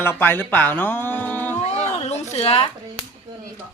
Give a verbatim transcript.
เราไปหรือเปล่าเนาะลุงเสือ